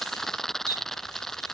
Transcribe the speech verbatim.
(no speech)